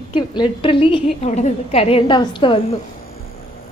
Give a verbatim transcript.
Literally അവിടെ നിന്ന് കരയേണ്ട അവസ്ഥ വന്നു.